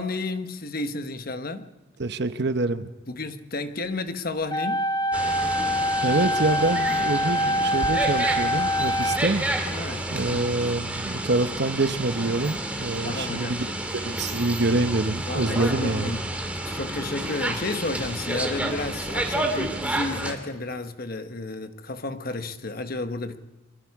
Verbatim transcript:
İyiyim, siz de iyisiniz inşallah. Teşekkür ederim. Bugün denk gelmedik sabahleyin. Evet ya, ben bugün şeyde çalışıyordum, ofiste. Ee, bu taraftan geçme diyorum. Ee, şimdi gidip sizi bir göreyim dedim. Özledim yani. Çok teşekkür ederim. Şey soracağım size. Biraz, izlerken biraz böyle e, kafam karıştı. Acaba burada bir